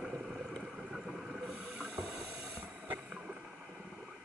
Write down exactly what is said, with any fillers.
(no speech)